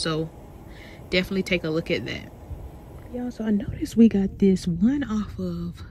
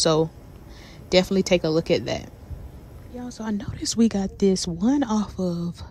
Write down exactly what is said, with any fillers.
So definitely take a look at that. Y'all, so I noticed we got this one off of